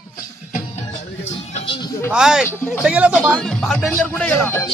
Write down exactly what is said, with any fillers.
हाय कुठे गेला तो बार्टेंडर कुठे गेला?